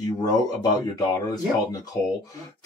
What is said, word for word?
you wrote about your daughter. It's yep. called Nicole.